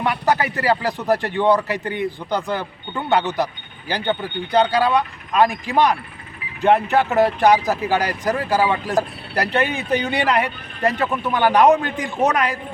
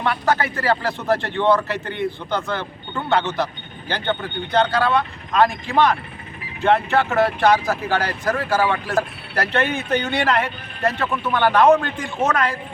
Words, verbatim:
आत्ता काहीतरी आपल्या स्वतःच्या जीवावर काहीतरी स्वतःचं कुटुंब भागवतात यांच्या प्रति विचार करावा आणि किमान ज्यांच्याकडं चार चाकी गाड्या आहेत सर्वे करा वाटलं तर त्यांच्याही इथं युनियन आहेत त्यांच्याकडून तुम्हाला नावं मिळतील कोण आहेत